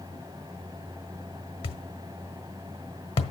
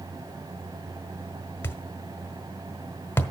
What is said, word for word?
(no speech)